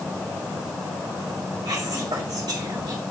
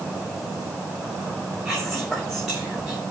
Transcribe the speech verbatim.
Secrets too.